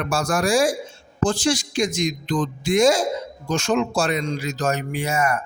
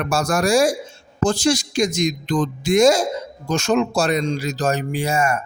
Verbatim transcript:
বাজারে পঁচিশ কেজি দুধ দিয়ে গোসল করেন হৃদয় মিয়া।